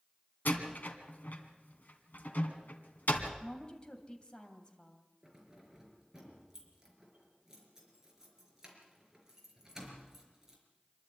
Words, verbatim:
A moment or two of deep silence followed.